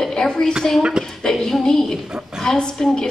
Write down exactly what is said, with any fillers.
Everything that you need has been given.